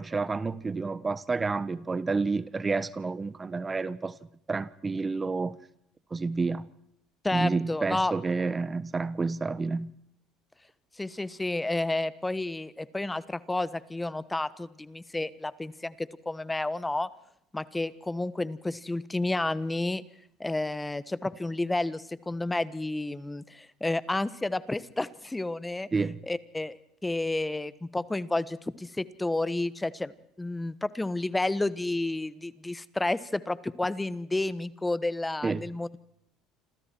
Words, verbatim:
ce la fanno più, dicono basta cambio, e poi da lì riescono comunque ad andare magari un posto più tranquillo e così via. Quindi Certo, penso no. che sarà questa la fine. Sì, sì, sì, e poi, e poi un'altra cosa che io ho notato, dimmi se la pensi anche tu come me o no, ma che comunque in questi ultimi anni eh, c'è proprio un livello, secondo me, di mh, eh, ansia da prestazione Sì, eh, che un po' coinvolge tutti i settori, cioè c'è mh, proprio un livello di, di- di stress proprio quasi endemico della- sì. del mondo